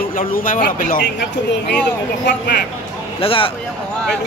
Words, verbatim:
เรารู้ไหมว่าเราเป็นรองจริงครับชั่วโมงนี้ต้องบอกว่าฮอตมากแล้วก็